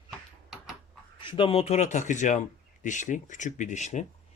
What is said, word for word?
Şu da motora takacağım dişli. Küçük bir dişli.